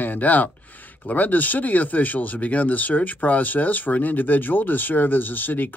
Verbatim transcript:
hand out. Clarinda city officials have begun the search process for an individual to serve as a city